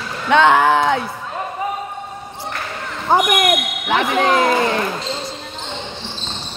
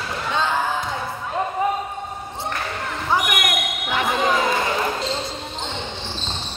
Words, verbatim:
Nice! Open! Lovely!